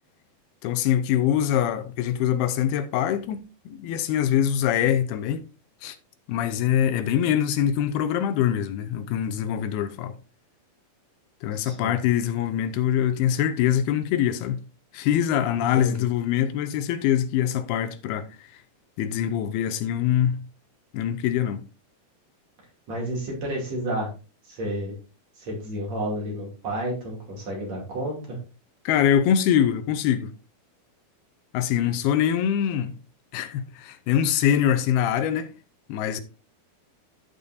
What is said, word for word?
Então, assim, o que usa, o que a gente usa bastante é Python e, assim, às vezes usa R também, mas é, é bem menos, assim, do que um programador mesmo, né? Do que um desenvolvedor fala. Então, essa parte Sim. de desenvolvimento eu, eu tinha certeza que eu não queria, sabe? Fiz a análise de Uhum. desenvolvimento, mas tinha certeza que essa parte para de desenvolver, assim, eu não, eu não queria, não. Mas e se precisar, você, você desenrola ali no Python, consegue dar conta? Cara, eu consigo, eu consigo. Assim, eu não sou nenhum, nenhum sênior, assim, na área, né? Mas